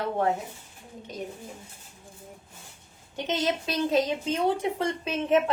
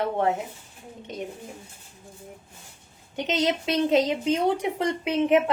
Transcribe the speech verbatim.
हुआ है। ठीक है, ये देखिए, ठीक है, ये पिंक है, ये ब्यूटीफुल पिंक है।